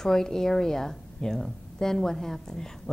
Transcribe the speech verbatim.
Detroit area. Yeah. Then what happened?